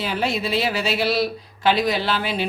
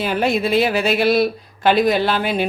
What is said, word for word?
நல்லா இதுலேயே விதைகள் கழிவு எல்லாமே நின்று